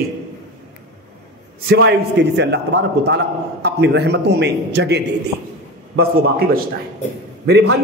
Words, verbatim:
सिवाय उसके जिसे अल्लाह तबारक व तआला अपनी रहमतों में जगह दे दे, बस वो बाकी बचता है। मेरे भाई